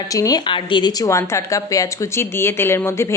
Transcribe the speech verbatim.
চিনি আর দিয়ে দিচ্ছি ওয়ান থার্ড কাপ পেঁয়াজ কুচি দিয়ে তেলের মধ্যে